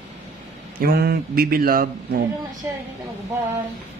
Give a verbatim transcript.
Yung baby love mo. Pero na siya, hindi na mag-bar.